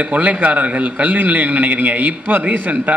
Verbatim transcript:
கொள்ளைக்காரர்கள் கல்வி நிலையம் நினைக்கிறீங்க. இப்போ ரீசெண்டாக